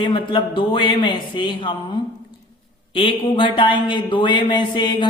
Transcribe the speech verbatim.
मतलब दो ए में से हम ए को घटाएंगे, दो ए में से